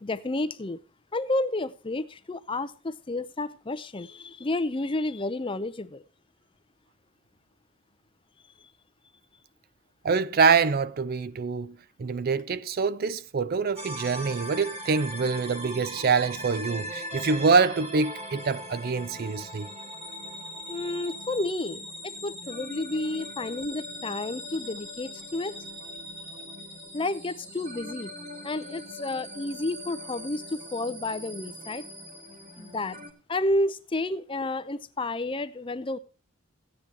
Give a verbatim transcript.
Definitely. And don't be afraid to ask the sales staff question. They are usually very knowledgeable. I will try not to be too intimidated. So, this photography journey, what do you think will be the biggest challenge for you if you were to pick it up again seriously? Mm, for me, it would probably be finding the time to dedicate to it. Life gets too busy, and it's uh, easy for hobbies to fall by the wayside. That and staying uh, inspired when the